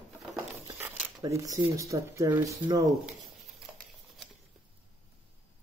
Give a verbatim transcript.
but it seems that there is no